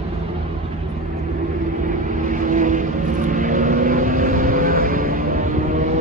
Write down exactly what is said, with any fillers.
(no speech)